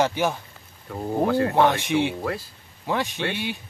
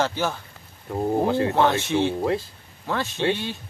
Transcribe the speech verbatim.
Ya. Tuh, masih, masih, masih.